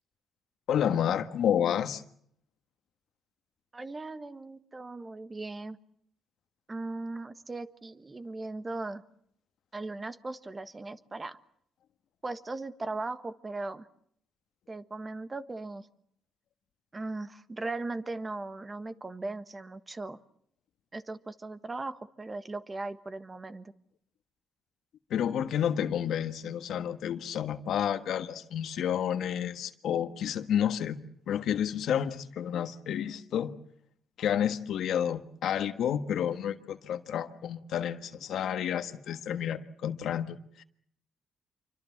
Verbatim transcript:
Hola Mar, ¿cómo vas? Hola, Benito, muy bien. Mm, estoy aquí viendo algunas postulaciones para puestos de trabajo, pero te comento que mm, realmente no, no me convence mucho estos puestos de trabajo, pero es lo que hay por el momento. Pero ¿por qué no te convencen? O sea, ¿no te gusta la paga, las funciones? O quizás, no sé, lo que les sucede a muchas personas he visto que han estudiado algo, pero no encuentran trabajo como tal en esas áreas, entonces terminan encontrando